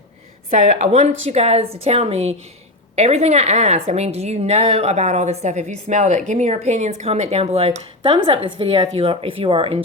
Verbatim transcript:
So I want you guys to tell me everything I asked. I mean, do you know about all this stuff? If you smelled it, give me your opinions, comment down below. Thumbs up this video if you are, if you are enjoying